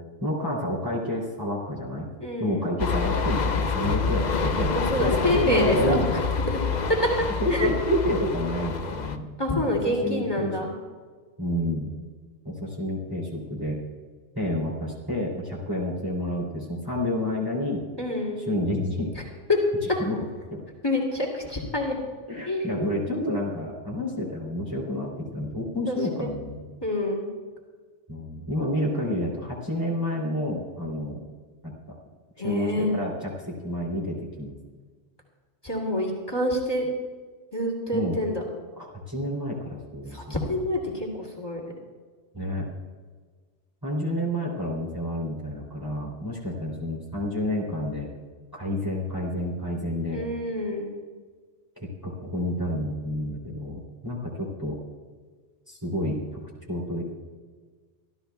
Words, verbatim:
この間さ、お会計さばくじゃない、うん、もうお会計さばくんじゃないですか。そうだ、ペイペイでさ。あ、そうなの、現金なんだ。うん。お刺身定食でせんえん渡してひゃくえんお釣りもらうっていう、そのさんびょうの間に瞬時に、うん、めちゃくちゃ早い。いや、これちょっとなんか話してたら面白くなってきたら投稿しようかな。うん。今見る限りだとはちねんまえもあのあった注文してから着席前に出てきます。じゃあもう一貫してずっとやってんだ。はちねんまえからそうです、ね。はちねんまえって結構すごいね。ね。さんじゅうねんまえからお店はあるみたいだから、もしかしたらそのさんじゅうねんかんで改善改善改善で、結果ここに至るのと思うんだけど、なんかちょっとすごい特徴と